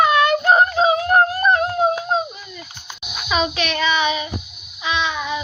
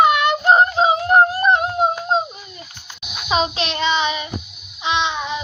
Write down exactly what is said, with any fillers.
Okay, uh, uh,